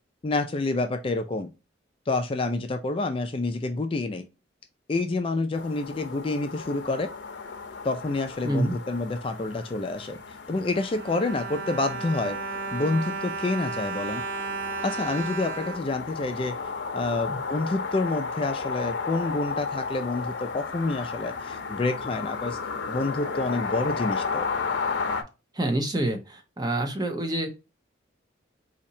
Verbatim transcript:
Naturally ব্যাপারটা এরকম। তো আসলে আমি যেটা করব আমি আসলে নিজেকে গুটিয়ে নেই। এই যে মানুষ যখন নিজেকে গুটিয়ে নিতে শুরু করে, তখনই আসলে হুম, হুম। বন্ধুত্বের মধ্যে ফাটলটা চলে আসে। এবং এটা সে করে না, করতে বাধ্য হয়। বন্ধুত্ব কে না চায় বলেন? আচ্ছা আমি যদি আপনার কাছে জানতে চাই যে আ বন্ধুত্বর মধ্যে আসলে কোন গুণটা থাকলে বন্ধুত্ব কখনোই আসলে ব্রেক হয় না? কজ বন্ধুত্ব অনেক বড় জিনিস তো। হ্যাঁ, নিশ্চয়ই। আ আসলে ওই যে